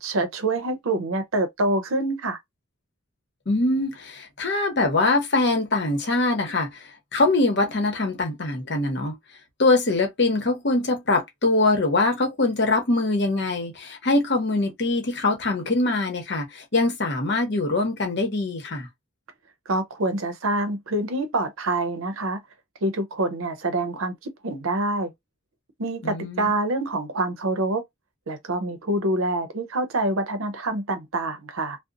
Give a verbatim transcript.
จะช่วยให้กลุ่มเนี่ยเติบโตขึ้นค่ะ อืมถ้าแบบว่าแฟนต่างชาติอะค่ะเขามีวัฒนธรรมต่างๆกันอะเนาะตัวศิลปินเขาควรจะปรับตัวหรือว่าเขาควรจะรับมือยังไงให้คอมมิวนิตีที่เขาทำขึ้นมาเนี่ยค่ะยังสามารถอยู่ร่วมกันได้ดีค่ะก็ควรจะสร้างพื้นที่ปลอดภัยนะคะที่ทุกคนเนี่ยแสดงความคิดเห็นได้มีอืกติกามเรื่องของความเคารพและก็มีผู้ดูแลที่เข้าใจวัฒนธรรมต่างๆค่ะ